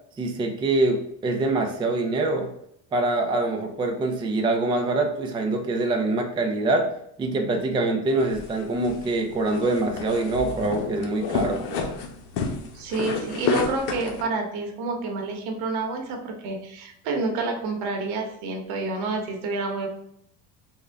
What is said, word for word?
Si sé que es demasiado dinero para a lo mejor poder conseguir algo más barato y sabiendo que es de la misma calidad y que prácticamente nos están como que cobrando demasiado dinero por algo que es muy caro. Sí, sí, y no creo que para ti es como que mal ejemplo una bolsa porque pues nunca la compraría, siento yo, ¿no? Así estuviera muy